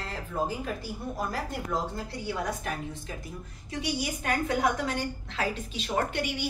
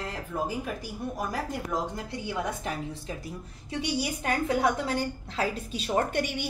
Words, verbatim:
मैं व्लॉगिंग करती हूँ और मैं अपने व्लॉग्स में फिर ये वाला स्टैंड यूज़ करती हूँ, क्योंकि ये स्टैंड फ़िलहाल तो मैंने हाइट इसकी शॉर्ट करी हुई